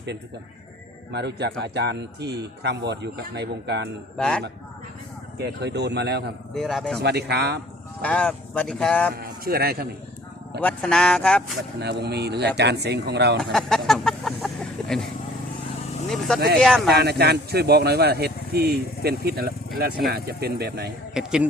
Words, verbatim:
เป็นทุกคนมารู้จักอาจารย์ที่คร่ำวอดอยู่ในวงการแกเคยโดนมาแล้วครับสวัสดีครับครับสวัสดีครับชื่ออะไรครับนี่วัฒนาครับวัฒนาวงมีหรืออาจารย์เซ็งของเราครับนี่เป็นสัตว์เตี้ยมอาจารย์อาจารย์ช่วยบอกหน่อยว่าเห็ดที่เป็นพิษลักษณะจะเป็นแบบไหนเห็ดกิน